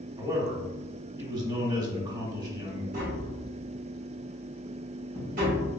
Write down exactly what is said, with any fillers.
However, he was known as an accomplished young man.